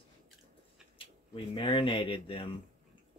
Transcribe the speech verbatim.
We marinated them